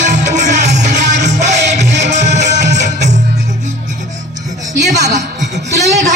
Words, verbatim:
ये बाबा तुला